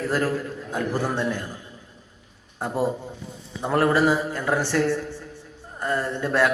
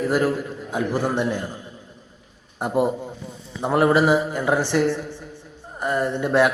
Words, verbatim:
ഇതൊരു അത്ഭുതം തന്നെയാണ്. അപ്പോൾ നമ്മളിവിടുന്ന് എൻട്രൻസ് ഇതിൻ്റെ ബാക്ക്